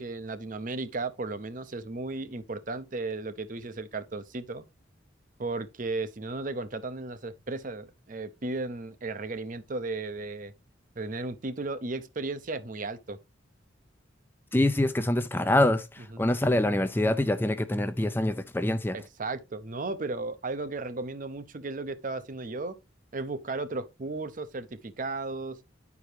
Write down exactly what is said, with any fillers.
que en Latinoamérica, por lo menos, es muy importante lo que tú dices, el cartoncito, porque si no, no te contratan en las empresas. Eh, piden el requerimiento de, de tener un título y experiencia es muy alto. Sí, sí, es que son descarados. Ujú. Uno sale de la universidad y ya tiene que tener diez años de experiencia. Exacto, no, pero algo que recomiendo mucho, que es lo que estaba haciendo yo, es buscar otros cursos, certificados,